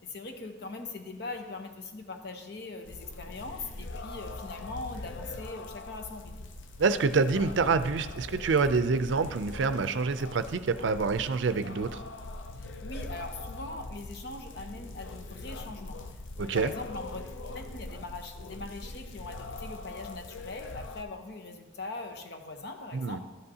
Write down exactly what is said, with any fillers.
Et c'est vrai que quand même ces débats, ils permettent aussi de partager, heu, des expériences et puis, heu, finalement d'avancer, heu, chacun à son rythme. Là, ce que tu as dit me tarabuste. Est-ce que tu aurais des exemples où une ferme a changé ses pratiques après avoir échangé avec d'autres? Oui, alors souvent, les échanges amènent à de vrais changements. Donc par OK. exemple, en Bretagne, il y a des maraîch des maraîchers qui ont adopté le paillage naturel après avoir vu les résultats, heu, chez leurs voisins, par Mmh. exemple.